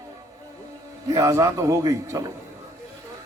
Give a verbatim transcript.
ये आज़ान तो हो गई, चलो